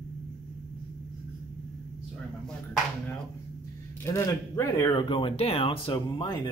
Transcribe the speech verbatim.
Sorry, my marker coming out. And then a red arrow going down, so minus